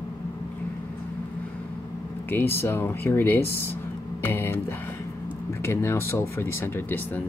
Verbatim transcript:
Okay, so here it is, and we can now solve for the center distance.